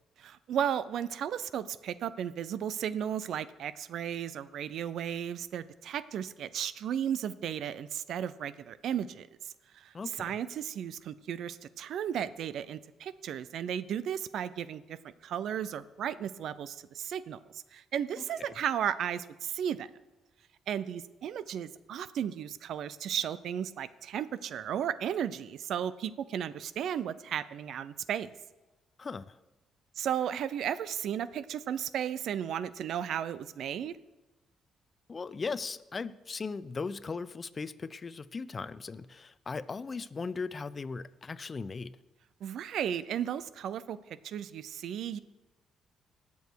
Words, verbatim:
Well, when telescopes pick up invisible signals like X rays or radio waves, their detectors get streams of data instead of regular images. Okay. Scientists use computers to turn that data into pictures, and they do this by giving different colors or brightness levels to the signals. And this isn't Okay. how our eyes would see them. And these images often use colors to show things like temperature or energy so people can understand what's happening out in space. Huh. So, have you ever seen a picture from space and wanted to know how it was made? Well, yes, I've seen those colorful space pictures a few times, and I always wondered how they were actually made. Right. And those colorful pictures you see